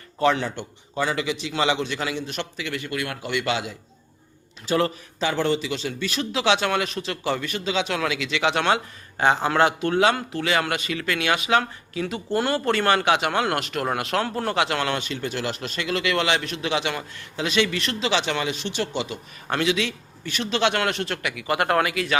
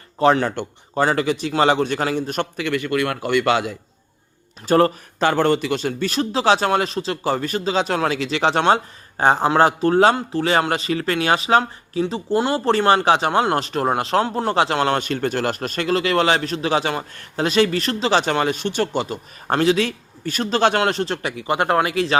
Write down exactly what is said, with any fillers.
কর্ণাটক, কর্ণাটকের চিকমালাগুড়, যেখানে কিন্তু সব থেকে বেশি পরিমাণ কফি পাওয়া যায়। চলো তার পরবর্তী কোশ্চেন, বিশুদ্ধ কাঁচামালের সূচক কবে? বিশুদ্ধ কাঁচামাল মানে কি? যে কাঁচামাল আমরা তুললাম, তুলে আমরা শিল্পে নিয়ে আসলাম, কিন্তু কোনো পরিমাণ কাঁচামাল নষ্ট হলো না, সম্পূর্ণ কাঁচামাল আমার শিল্পে চলে আসলো, সেগুলোকেই বলা হয় বিশুদ্ধ কাঁচামাল। তাহলে সেই বিশুদ্ধ কাঁচামালের সূচক কত? আমি যদি বিশুদ্ধ কাঁচামালের সূচকটা কি, কথাটা অনেকেই জান